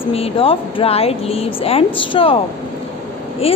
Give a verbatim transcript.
made of dried leaves and straw.